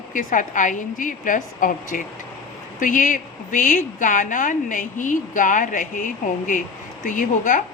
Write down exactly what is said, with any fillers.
के साथ ING plus object. तो ये वे गाना नहीं गा रहे होंगे, तो ये होगा